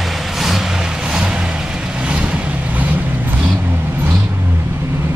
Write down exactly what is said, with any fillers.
(no speech)